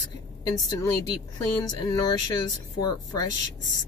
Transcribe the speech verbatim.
instantly deep cleans and nourishes for fresh skin.